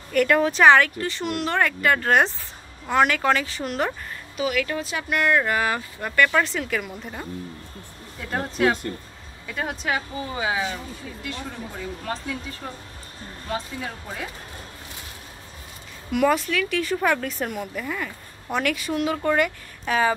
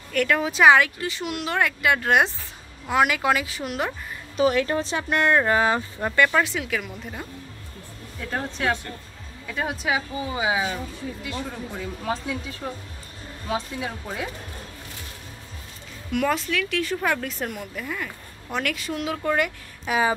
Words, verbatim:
এটা হচ্ছে আরেকটু সুন্দর একটা ড্রেস, অনেক অনেক সুন্দর। তো এটা হচ্ছে আপনার পেপার সিল্কের মধ্যে না? এটা হচ্ছে আপু এটা হচ্ছে আপু টিস্যুর উপরে, মসলিন টিস্যু, মসলিনের উপরে, মসলিন টিস্যু ফ্যাব্রিক্সের মধ্যে। হ্যাঁ, অনেক সুন্দর করে